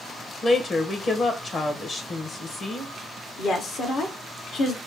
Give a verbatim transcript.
Later, we give up childish things, you see. Yes, said I. 'Tis